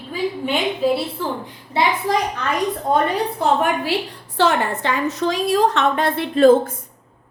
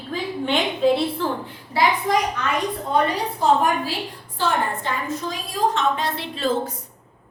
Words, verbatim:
it will melt very soon. That's why ice always covered with sawdust. I am showing you how does it looks.